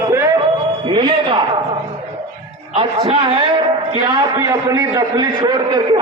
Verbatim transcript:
को मिलेगा। अच्छा है कि आप भी अपनी नस्ली छोड़ कर